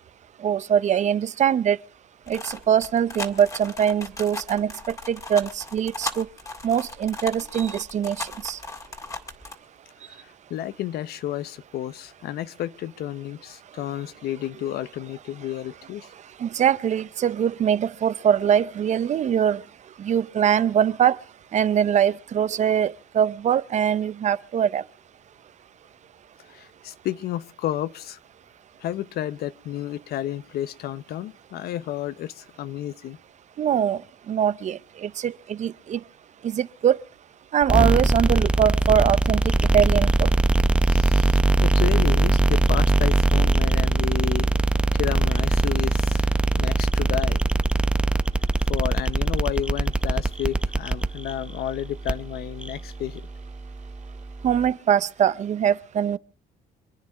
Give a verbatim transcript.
Oh, sorry, I understand that it's a personal thing, but sometimes those unexpected turns leads to most interesting destinations. Like in that show, I suppose, unexpected turnings, turns leading to alternative realities. Exactly, it's a good metaphor for life. Really, you you plan one path, and then life throws a curveball, and you have to adapt. Speaking of curves, have you tried that new Italian place downtown? I heard it's amazing. No, not yet. It's it. It is it. Is it good? I'm always on the lookout for authentic Italian food. It really is. The pasta is homemade and the tiramisu is next to die for. And you know, I went last week um, and I'm already planning my next visit. Homemade pasta. You have con-